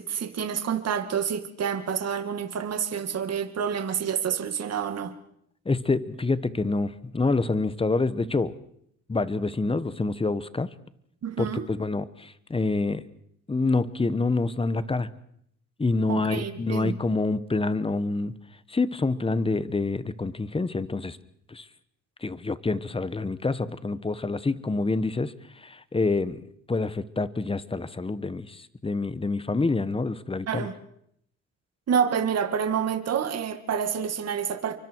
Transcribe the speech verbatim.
si tienes contacto, si te han pasado alguna información sobre el problema, si ya está solucionado o no. Este, fíjate que no, no, los administradores, de hecho, varios vecinos los hemos ido a buscar, porque Ujú. pues bueno, eh, no, quie- no nos dan la cara y no Ok, hay, no hay entiendo. como un plan o un, sí, pues un plan de, de, de contingencia. Entonces, pues digo, yo quiero entonces arreglar mi casa porque no puedo dejarla así, como bien dices, eh, puede afectar pues ya hasta la salud de mis, de mi, de mi familia, ¿no? De los que la habitamos. Claro. No, pues mira, por el momento, eh, para solucionar esa parte